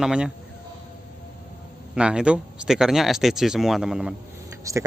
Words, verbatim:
namanya. Nah, itu stikernya S T J semua teman-teman. Stiker